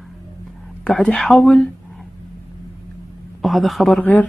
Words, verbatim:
قاعد يحاول، وهذا خبر غير